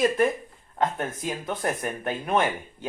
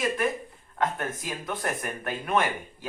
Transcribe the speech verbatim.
hasta el ciento sesenta y nueve.